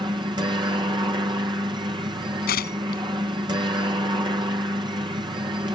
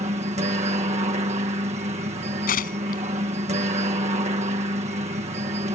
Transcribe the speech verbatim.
(no speech)